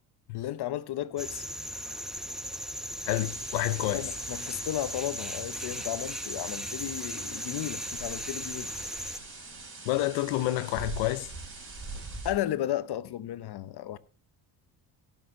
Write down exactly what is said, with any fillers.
اللي انت عملته ده كويس. حلو، واحد انا كويس. نفذت لها طلبها، قالت لي انت عملت عملت لي جميله، انت عملت لي جميله. بدأت تطلب منك واحد كويس. انا اللي بدات اطلب منها واحد.